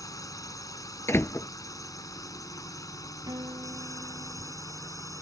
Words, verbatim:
(no speech)